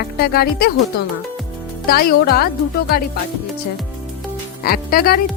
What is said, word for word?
একটা গাড়িতে হতো না, তাই ওরা দুটো গাড়ি পাঠিয়েছে। একটা গাড়ি